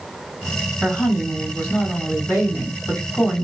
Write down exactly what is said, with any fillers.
Her honeymoon was not only bathing, but going